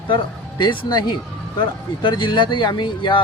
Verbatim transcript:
तर तेच नाही तर इतर जिल्ह्यातही आम्ही या